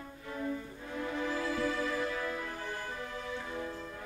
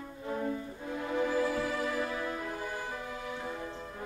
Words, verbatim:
(no speech)